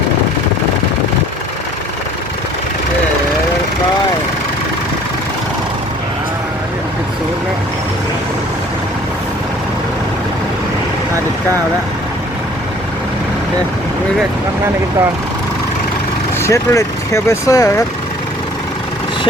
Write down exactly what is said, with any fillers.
ร้อยอ่านี่จุดศูนย์แล้วห้าจุดเก้าแล้วเดี๋ยวเรื่อยๆทำงานกันต่อเชฟโรเลตเฮลเบเซอร์ครับเช